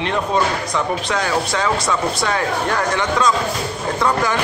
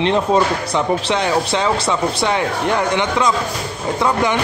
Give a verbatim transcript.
Niet naar voren, stap opzij, opzij ook, stap opzij. Ja, en dat trap. Hij trapt dan.